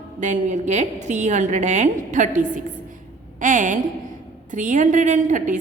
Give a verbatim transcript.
then we'll get three hundred thirty-six, and three hundred thirty-six